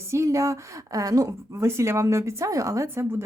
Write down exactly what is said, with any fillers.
весілля. Ну, весілля вам не обіцяю, але це буде